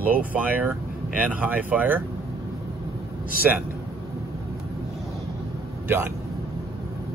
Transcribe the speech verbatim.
low fire and high fire. Send. Done.